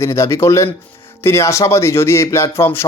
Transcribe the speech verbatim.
তিনি দাবি করলেন তিনি আশাবাদী যদি এই প্ল্যাটফর্ম